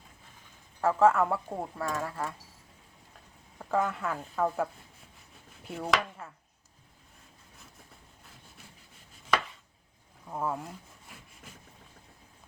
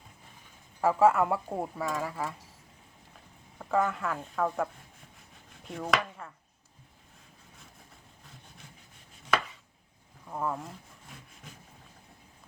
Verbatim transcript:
เราก็เอามะกรูดมานะคะแล้วก็หั่นเอากับผิวมันค่ะหอม